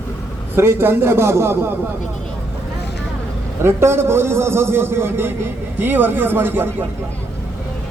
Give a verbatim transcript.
Shri Chandrababu, retired police അസോസിയേഷന് വേണ്ടി T Varghese Panicker.